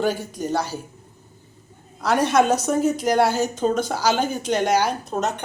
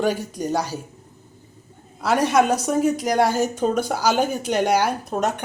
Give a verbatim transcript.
खोबरं घेतलेलं आहे आणि हा लसूण घेतलेला आहे, थोडंसं आलं घेतलेलं आहे, थोडा